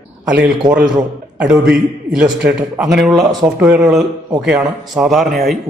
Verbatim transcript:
അല്ലെങ്കിൽ coral draw, Adobe Illustrator അങ്ങനെയുള്ള സോഫ്റ്റ്വെയറുകൾ ഒക്കെയാണ് സാധാരണയായി